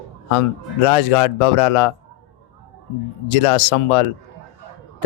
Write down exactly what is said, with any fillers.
हम राजघाट बबराला, जिला संबल।